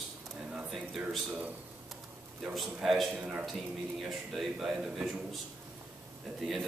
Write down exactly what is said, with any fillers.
And I think there's uh, there was some passion in our team meeting yesterday by individuals. At the end